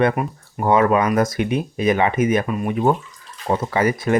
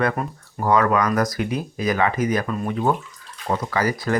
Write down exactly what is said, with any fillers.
এখন ঘর বারান্দা সিঁড়ি এই যে লাঠি দিয়ে এখন মুছবো। কত কাজের ছেলে